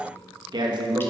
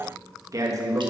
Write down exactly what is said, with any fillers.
Get zero